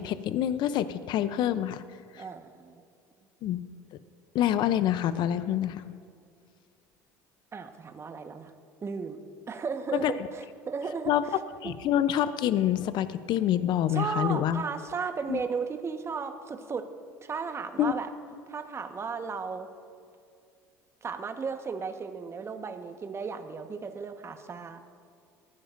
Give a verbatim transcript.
เผ็ดนิดนึงก็ใส่พริกไทยเพิ่มค่ะแล้วอะไรนะคะตอนแรกนึงนะคะอ้าวจะถามว่าอะไรแล้วล่ะลืมไม่เป็นเราปกติพี่นุ่นชอบกินสปาเกตตี้มีทบอลไหมคะหรือว่าพาสต้าเป็นเมนูที่พี่ชอบสุดๆถ้าถามว่าแบบถ้าถามว่าเราสามารถเลือกสิ่งใดสิ่งหนึ่งในโลกใบนี้กินได้อย่างเดียวพี่ก็จะเลือกพาสต้า